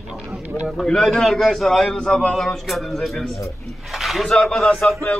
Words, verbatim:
Günaydın arkadaşlar, hayırlı sabahlar, hoş geldiniz hepiniz. Bu zarpadan satmaya